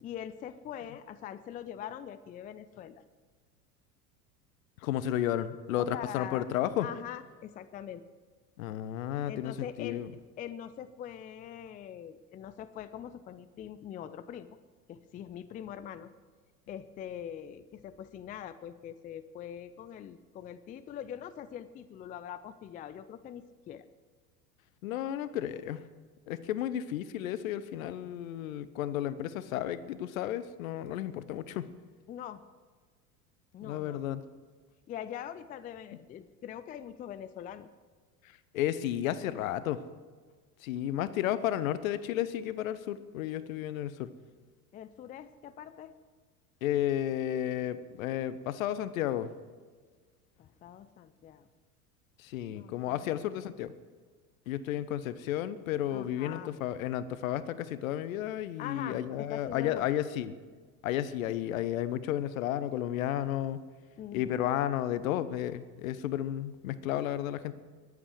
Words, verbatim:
Y él se fue, o sea, él se lo llevaron de aquí de Venezuela. ¿Cómo se lo llevaron? ¿Lo traspasaron por el trabajo? Ajá, exactamente. Ah, tiene Entonces sentido. él, él no se fue, él no se fue como se fue mi prim- mi otro primo, que sí es mi primo hermano, este, que se fue sin nada, pues que se fue con el, con el título. Yo no sé si el título lo habrá apostillado, yo creo que ni siquiera. No, no creo. Es que es muy difícil eso y al final, cuando la empresa sabe que tú sabes, no, no les importa mucho, No, la no, no. verdad. Y allá ahorita deben- eh, creo que hay muchos venezolanos. Eh, sí, hace rato. Sí, más tirados para el norte de Chile sí que para el sur, porque yo estoy viviendo en el sur. ¿El sur es qué parte? Eh, eh, pasado Santiago. Pasado Santiago. Sí, como hacia el sur de Santiago. Yo estoy en Concepción, pero viví en Ajá. Antofa- en Antofagasta casi toda mi vida y Ajá, está allá, haciendo allá, allá sí, allá sí, hay, hay, hay muchos venezolanos, colombianos y Ujú. peruanos, de todo. eh, es súper mezclado la verdad la gente.